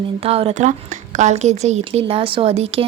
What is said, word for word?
ಅಂತ ಅವ್ರ ಹತ್ರ ಕಾಲು ಕೆ ಜಿ ಇರಲಿಲ್ಲ. ಸೊ ಅದಕ್ಕೆ